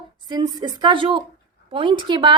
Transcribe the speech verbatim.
since इसका जो point के बाद